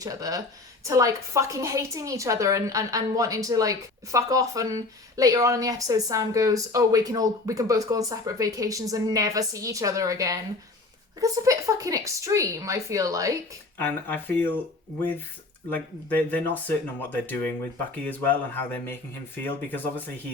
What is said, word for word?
each other to like fucking hating each other and, and, and wanting to like fuck off. And later on in the episode, Sam goes, oh, we can all we can both go on separate vacations and never see each other again. Like, that's a bit fucking extreme, I feel like. And I feel with like they they're not certain on what they're doing with Bucky as well and how they're making him feel, because obviously he